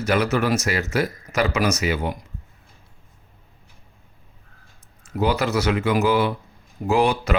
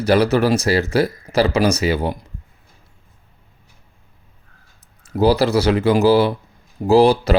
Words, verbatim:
ஜலத்துடன் சேர்த்து தர்ப்பணம் செய்யவும். கோத்திரத்தை சொல்லிக்கோங்கோ. கோத்ரா